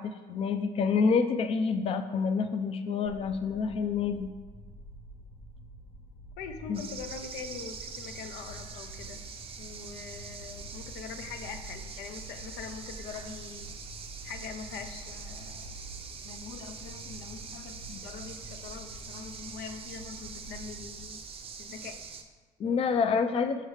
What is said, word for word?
في النادي، كان النادي بعيد بقى، كنا بناخد مشوار عشان نروح النادي. كويس، ممكن تجربي تاني وتشوفي مكان اقرب او كده، وممكن تجربي حاجه اسهل. يعني مس- مثلا ممكن تجربي حاجه ما فيهاش مجهود او كده. ممكن لو انت حابه تجربي الشطرنج، الشطرنج هوايه مفيده برضه، بتنمي الذكاء. لا لا انا مش عايزه